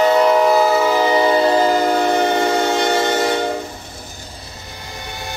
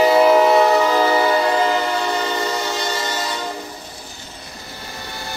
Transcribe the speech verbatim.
(no speech)